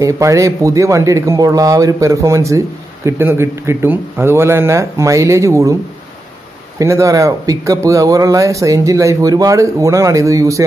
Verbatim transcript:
പഴയ പുതിയ വണ്ടി എടുക്കുമ്പോഴുള്ള ആ ഒരു പെർഫോമൻസ് കിട്ടുന്ന കിട്ടും അതുപോലെ തന്നെ മൈലേജ് കൂടും. പിന്നെ എന്താ പറയുക, പിക്കപ്പ് അതുപോലുള്ള എൻജിൻ ലൈഫ്, ഒരുപാട് ഗുണങ്ങളാണ് ഇത് യൂസ് ചെയ്യാൻ.